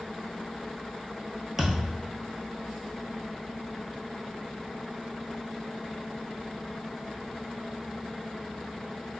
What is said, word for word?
(no speech)